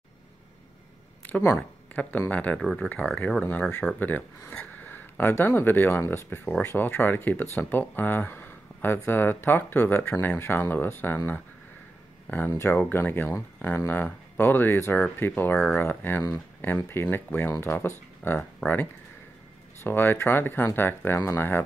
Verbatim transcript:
Good morning, Captain Matt Edward Retired here with another short video. I've done a video on this before, so I'll try to keep it simple. Uh, I've uh, talked to a veteran named Sean Lewis and uh, and Joe Gunnegillen, and uh, both of these are people are uh, in M P Nick Whalen's office uh, writing. So I tried to contact them, and I have